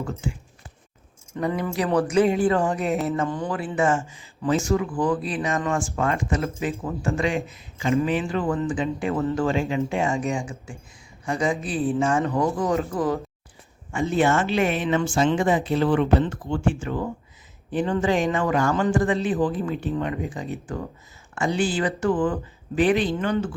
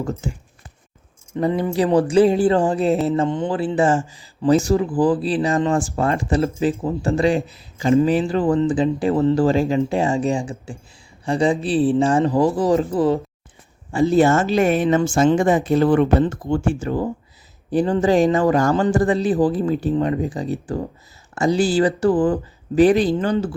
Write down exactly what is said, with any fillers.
ಹೋಗುತ್ತೆ. ನಾನು ನಿಮಗೆ ಮೊದಲೇ ಹೇಳಿರೋ ಹಾಗೆ ನಮ್ಮೂರಿಂದ ಮೈಸೂರಿಗೆ ಹೋಗಿ ನಾನು ಆ ಸ್ಪಾಟ್ ತಲುಪಬೇಕು ಅಂತಂದರೆ ಕಡಿಮೆ ಅಂದರೂ ಒಂದು ಗಂಟೆ ಒಂದೂವರೆ ಗಂಟೆ ಆಗೇ ಆಗುತ್ತೆ. ಹಾಗಾಗಿ ನಾನು ಹೋಗೋವರೆಗೂ ಅಲ್ಲಿ ಆಗಲೇ ನಮ್ಮ ಸಂಘದ ಕೆಲವರು ಬಂದು ಕೂತಿದ್ರು. ಏನು ಅಂದರೆ ನಾವು ರಾಮ ಮಂದಿರದಲ್ಲಿ ಹೋಗಿ ಮೀಟಿಂಗ್ ಮಾಡಬೇಕಾಗಿತ್ತು. ಅಲ್ಲಿ ಇವತ್ತು ಬೇರೆ ಇನ್ನೊಂದು